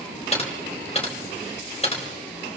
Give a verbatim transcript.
(no speech)